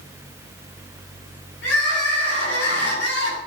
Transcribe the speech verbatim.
(no speech)